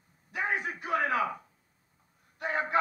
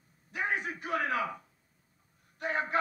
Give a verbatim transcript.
That isn't good enough! They have got